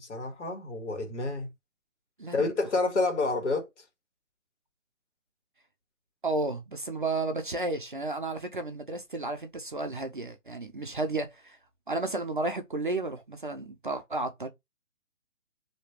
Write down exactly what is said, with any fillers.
بصراحة هو إدمان. طب لا أنت بتعرف تلعب بالعربيات؟ آه، بس ما ب ما باتشقاش، يعني أنا على فكرة من مدرسة اللي عارف أنت السواقة الهادية، يعني مش هادية. أنا مثلًا وأنا رايح الكلية باروح مثلًا طالع على الطريق